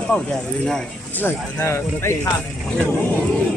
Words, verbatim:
报价的那这那没看。